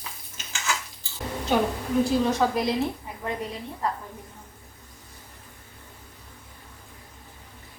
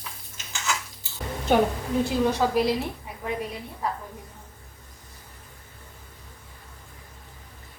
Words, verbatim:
চলো লুচিগুলো সব বেলে নিই, একবারে বেলে নিয়ে তারপরে ভেজে নেব।